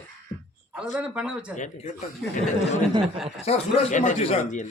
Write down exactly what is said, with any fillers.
அதான் பண்ண வச்சாரு சார் சுரேஷ் குமார் சார்.